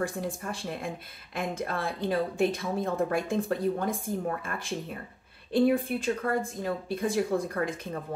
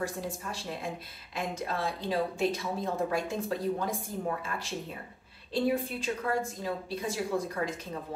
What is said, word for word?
person is passionate and, and uh, you know, they tell me all the right things, but you want to see more action here. In your future cards, you know, because your closing card is King of Wands,